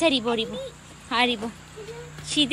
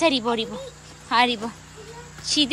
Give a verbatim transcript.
Tari boribo. Haribo.